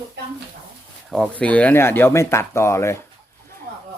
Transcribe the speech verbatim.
ออกสื่อแล้วเนี่ยเดี๋ยวไม่ตัดต่อเลย